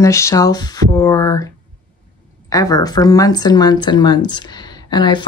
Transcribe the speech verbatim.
the shelf for ever, for months and months and months. And I